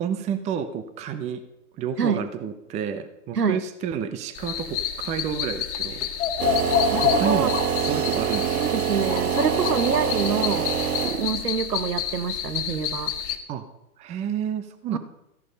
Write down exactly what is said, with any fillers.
温泉とこうカニ両方はい。があるところって、僕はい。知ってるの石川と北海道ぐらいですけど、他にもああ、そういうとこあるんですか？そうですね。それこそ宮城の温泉旅館もやってましたね、冬場。あ、へえ、そうなあ、ん